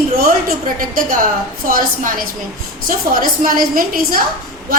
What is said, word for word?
role to protect the forest management. So forest management is a